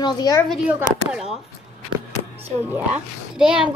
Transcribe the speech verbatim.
Well, the other video got cut off. So yeah, today I'm